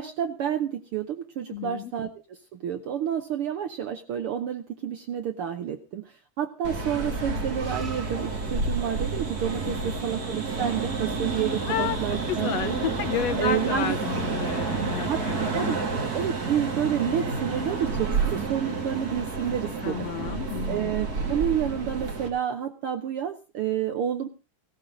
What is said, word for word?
Başta ben dikiyordum, Hı çocuklar hı. sadece suluyordu. Ondan sonra yavaş yavaş, böyle, onları dikim işine de dâhil ettim. Hatta sonra sebzeleri ayırdım. iki çocuğum var. Dedim ki domatesle salatalık sende, fasulyeyle A! kabaklar Çok güzel. sende. Görevler Eee, yani dağıttın Hat böyle. yani evet, bir böyle net sınırlar içerisinde sorumluluklarını bilsinler istedim. Tamam. Eee, bunun yanında mesela hatta bu yaz, eee, oğlum